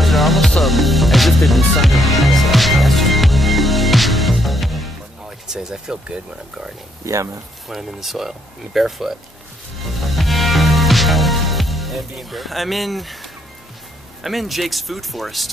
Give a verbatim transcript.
They're all of a sudden as if they've been sucking yesterday. All I can say is I feel good when I'm gardening. Yeah, man. When I'm in the soil, I'm barefoot. And being barefoot. I'm in. I'm in Jake's food forest.